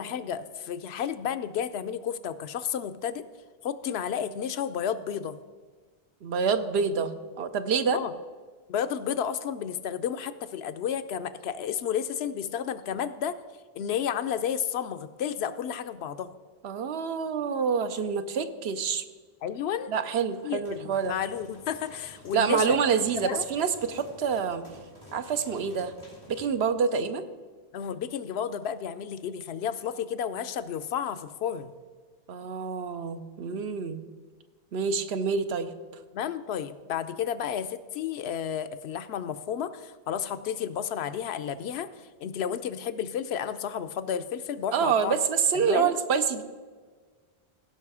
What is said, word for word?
حاجه في حاله بقى انك جايه تعملي كفته وكشخص مبتدئ، حطي معلقه نشا وبياض بيضه. بياض بيضة؟ اه، طب ليه ده؟ اه، بياض البيضه اصلا بنستخدمه حتى في الادويه كم... ك... اسمه ليسيسين، بيستخدم كماده ان هي عامله زي الصمغ، بتلزق كل حاجه في بعضها. اه، عشان ما تفكش. ايوه. لا، حلو حلو الحوار ده. معلوم. لا، والنشا معلومة النشا لذيذة، بس في بقى. ناس بتحط عارفة اسمه ايه ده؟ بيكنج باودر تقريبا. هو البيكنج باودر بقى بيعمل لك ايه؟ بيخليها فلافي كده وهشه، بيرفعها في الفرن. اه، امم ماشي، كملي طيب. تمام. طيب بعد كده بقى يا ستي، آه، في اللحمه المفرومه خلاص حطيتي البصل عليها، قلبيها. انت لو انت بتحبي الفلفل، انا بصراحه بفضل الفلفل، بروح اه، مقطعه بس بس اللي هو الوان. السبايسي.